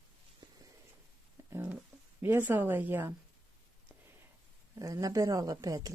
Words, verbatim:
В'язала я, набирала петлі